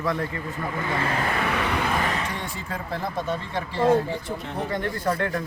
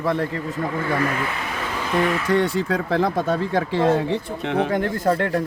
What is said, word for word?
ਲੈ ਕੇ ਕੁਛ ਨਾ ਕੁਛ ਜਾਵਾਂਗੇ ਤੇ ਉੱਥੇ ਅਸੀਂ ਫਿਰ ਪਹਿਲਾਂ ਪਤਾ ਵੀ ਕਰਕੇ ਆਏਗੇ। ਉਹ ਕਹਿੰਦੇ ਵੀ ਸਾਡੇ